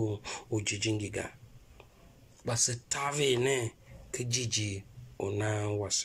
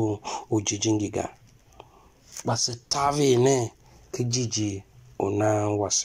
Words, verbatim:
ujijingiga basi tavi ne kijiji una wasa